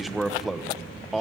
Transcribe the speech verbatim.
were afloat.